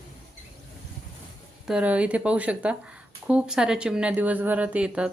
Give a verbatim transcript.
तर इथे पाहू शकता खूप साऱ्या चिमण्या दिवसभरात येतात